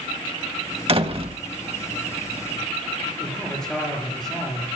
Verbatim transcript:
Ciao, ciao.